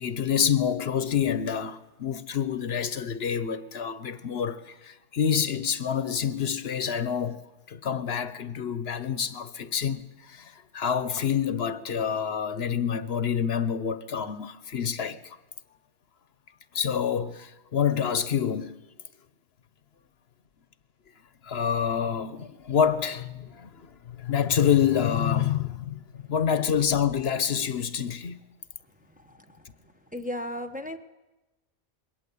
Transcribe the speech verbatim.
need to listen more closely and uh, move through the rest of the day with uh, a bit more ease. It's one of the simplest ways I know to come back into balance, not fixing how I feel, but uh, letting my body remember what calm feels like. So, I wanted to ask you, uh, what natural, uh, what natural sound relaxes you instantly? Yeah, when I